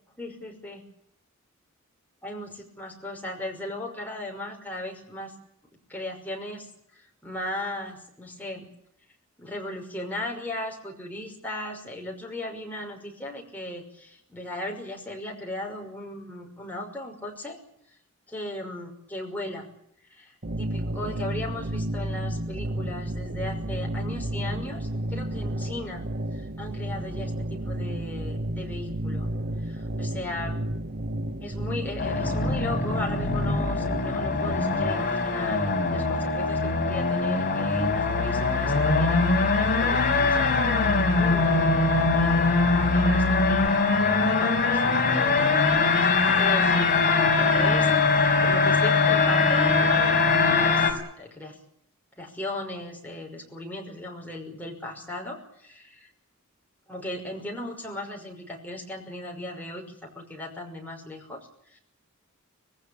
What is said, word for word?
Sí, sí, sí. Hay muchísimas cosas. Desde luego que ahora además cada vez más creaciones más, no sé, revolucionarias, futuristas. El otro día vi una noticia de que verdaderamente ya se había creado un, un auto, un coche que, que vuela. Típico que habríamos visto en las películas desde hace años y años. Creo que en China han creado ya este tipo de, de vehículo. O sea, es muy, es muy loco, ahora mismo no, no, no puedo ni siquiera imaginar las consecuencias que podría tener que las mujeres se creaciones, de descubrimientos, digamos, del, del pasado, como que entiendo mucho más las implicaciones que han tenido a día de hoy, quizá porque datan de más lejos,